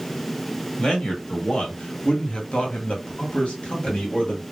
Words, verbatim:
Lanyard, for one, wouldn't have thought him the pauper's company or the